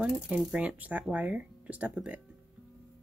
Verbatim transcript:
one and branch that wire just up a bit.